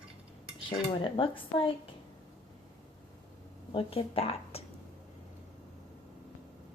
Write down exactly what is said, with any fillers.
Show you what it looks like. Look at that.